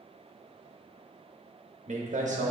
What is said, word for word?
Make thyself